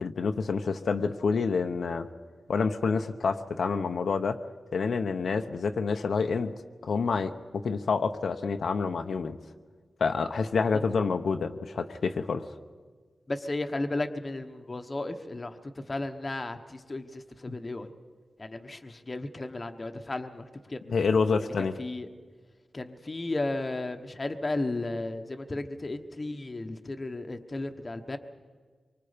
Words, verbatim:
البنوك لسه مش هتستبدل فولي، لان ولا مش كل الناس بتعرف تتعامل مع الموضوع ده، لان ان الناس بالذات الناس الهاي اند هم ممكن يدفعوا اكتر عشان يتعاملوا مع هيومنز. فاحس دي حاجه هتفضل موجوده مش هتختفي خالص. بس هي خلي بالك دي من الوظائف اللي محطوطه فعلا انها هتيجي تو اكزيست بسبب الاي اي. يعني مش مش جايب الكلام من عندي، ده فعلا مكتوب كده. هي ايه الوظائف الثانيه؟ في كان في مش عارف بقى زي ما قلت لك داتا انتري، التيلر بتاع الباك